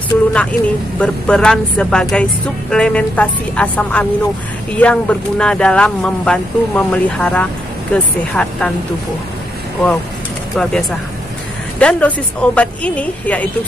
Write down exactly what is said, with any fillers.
Suluna ini berperan sebagai suplementasi asam amino yang berguna dalam membantu memelihara kesehatan tubuh. Wow, luar biasa. Dan dosis obat ini yaitu